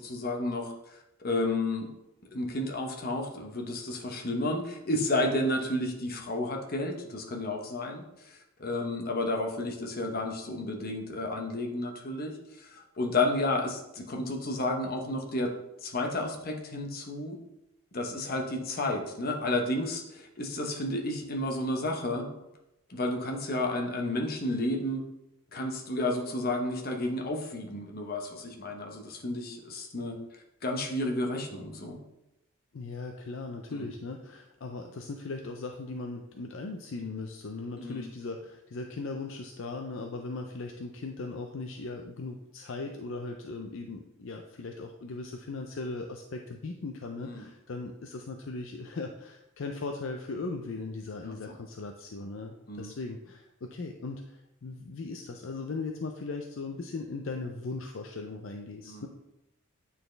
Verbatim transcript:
sozusagen noch ähm, ein Kind auftaucht, wird es das verschlimmern. Es sei denn natürlich, die Frau hat Geld, das kann ja auch sein. Ähm, aber darauf will ich das ja gar nicht so unbedingt äh, anlegen natürlich. Und dann, ja, es kommt sozusagen auch noch der zweite Aspekt hinzu, das ist halt die Zeit. Ne? Allerdings ist das, finde ich, immer so eine Sache, weil du kannst ja ein, ein Menschenleben, kannst du ja sozusagen nicht dagegen aufwiegen, wenn du weißt, was ich meine. Also das finde ich, ist eine ganz schwierige Rechnung so. Ja, klar, natürlich, ne? Aber das sind vielleicht auch Sachen, die man mit, mit einbeziehen müsste. Ne? Natürlich, Mhm. dieser, dieser Kinderwunsch ist da, ne? Aber wenn man vielleicht dem Kind dann auch nicht ja, genug Zeit oder halt ähm, eben ja vielleicht auch gewisse finanzielle Aspekte bieten kann, ne? Mhm. Dann ist das natürlich ja, kein Vorteil für irgendwen in dieser, in Ja, dieser voll. Konstellation, ne? Mhm. Deswegen, okay, und wie ist das? Also wenn du jetzt mal vielleicht so ein bisschen in deine Wunschvorstellung reingehst, ne? Mhm.